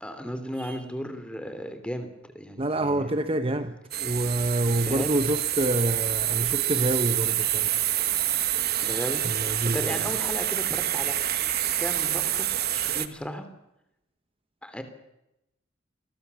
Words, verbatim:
انا قصدي ان هو عامل دور آه، جامد لا لا، هو يعني. كده كده جامد و- وبرضه الغاوي. شفت آه، انا شفت غاوي برضه، كان الغاوي. كان لذيذ ده يعني يعني. اول حلقه كده اتفرجت على كام لقطه مش كتير بصراحه.